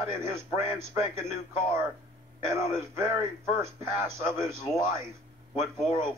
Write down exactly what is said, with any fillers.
in his brand spanking new car, and on his very first pass of his life went four oh